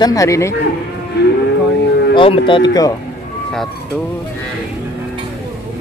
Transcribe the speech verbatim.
hari ini? Oh, betul tiga. Satu.